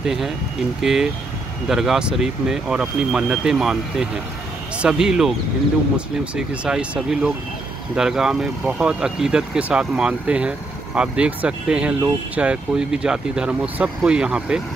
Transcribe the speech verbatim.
हैं इनके दरगाह शरीफ में और अपनी मन्नतें मानते हैं। सभी लोग, हिंदू मुस्लिम सिख ईसाई सभी लोग दरगाह में बहुत अकीदत के साथ मानते हैं। आप देख सकते हैं लोग, चाहे कोई भी जाति धर्म हो, सब कोई यहाँ पे